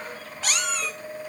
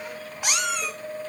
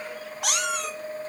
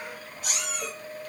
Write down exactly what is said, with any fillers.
(no speech)